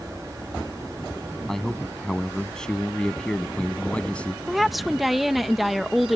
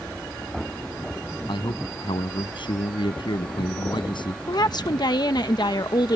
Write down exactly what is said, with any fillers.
I hope, however, she won't reappear to claim her legacy. Perhaps when Diana and I are older